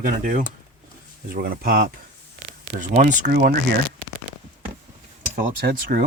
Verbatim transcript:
What we're going to do is we're going to pop, there's one screw under here, Phillips head screw.